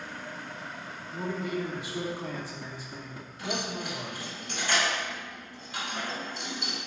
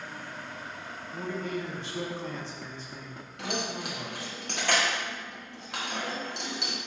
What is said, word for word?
Morgan gave him a swift glance and then exclaimed, "Bless my heart!"